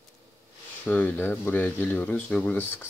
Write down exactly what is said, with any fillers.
Şöyle buraya geliyoruz ve burada sıkı